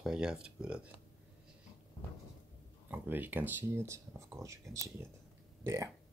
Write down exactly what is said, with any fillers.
where you have to put it. Hopefully you can see it. Of course you can see it. There.